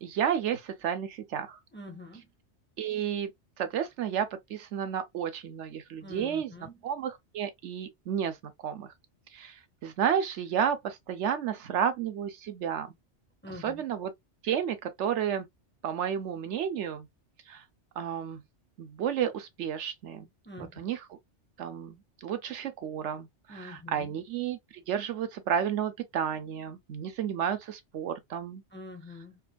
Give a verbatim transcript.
я есть в социальных сетях. Мгм. И, соответственно, я подписана на очень многих людей, Мгм. знакомых мне и незнакомых. Ты знаешь, и я постоянно сравниваю себя, Мгм. особенно вот с теми, которые, по моему мнению, ам, более успешные. Вот у Мгм. них там лучше фигура, Мгм. они придерживаются правильного питания, не занимаются спортом. Мгм.